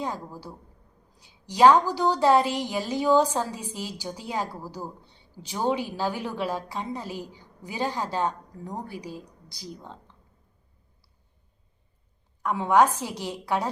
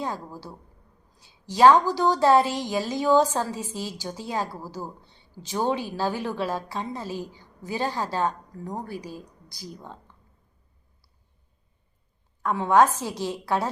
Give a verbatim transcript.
ಆಗುವುದು. ಯಾವುದೋ ದಾರಿ ಎಲ್ಲಿಯೋ ಸಂಧಿಸಿ ಜೊತೆಯಾಗುವುದು. ಜೋಡಿ ನವಿಲುಗಳ ಕಣ್ಣಲ್ಲಿ ವಿರಹದ ನೋವಿದೆ ಜೀವ. ಅಮಾವಾಸ್ಯೆಗೆ ಕಡಲ